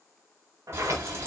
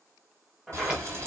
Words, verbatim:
(no speech)